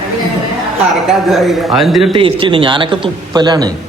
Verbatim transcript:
അതിന് ടേസ്റ്റ് ഉണ്ട്. ഞാനൊക്കെ തുപ്പലാണ്.